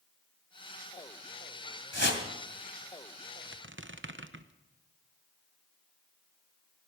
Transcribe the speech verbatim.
(no speech)